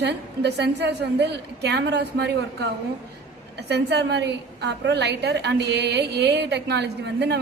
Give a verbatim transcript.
இந்த சென்சார்ஸ் வந்து கேமராஸ் மாதிரி ஒர்க் ஆகும், சென்சார் மாதிரி, அப்புறம் lighter and AI AI technology வந்து நம்ம